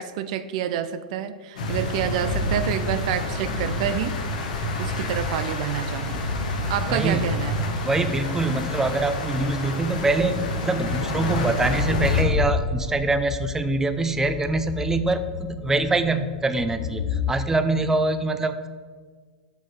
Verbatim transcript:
को चेक किया जा सकता है। अगर किया जा सकता है तो एक बार फैक्ट चेक करकर ही उसकी तरफ आगे बढ़ना चाहूँगी। आपका क्या कहना है? वही बिल्कुल, मतलब अगर आप न्यूज़ देखें तो पहले मतलब दूसरों को बताने से पहले या इंस्टाग्राम या सोशल मीडिया पे शेयर करने से पहले एक बार खुद वेरीफाई कर कर लेना चाहिए। आजकल आपने देखा होगा कि मतलब